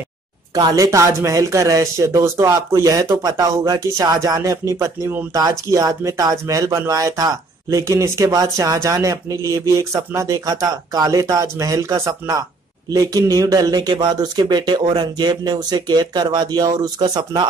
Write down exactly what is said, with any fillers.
काले ताजमहल का रहस्य। दोस्तों आपको यह तो पता होगा कि शाहजहां ने अपनी पत्नी मुमताज की याद में ताजमहल बनवाया था, लेकिन इसके बाद शाहजहां ने अपने लिए भी एक सपना देखा था, काले ताजमहल का सपना। लेकिन नींव डलने के बाद उसके बेटे औरंगजेब ने उसे कैद करवा दिया और उसका सपना